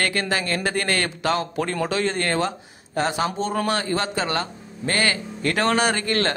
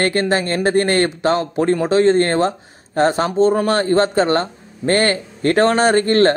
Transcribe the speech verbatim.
මේකෙන් දැන් එන්න තියෙන මේ තව පොඩි මොටොයිය තියෙනවා සම්පූර්ණයෙන්ම ඉවත් කරලා මේ හිටවන රිකිල්ල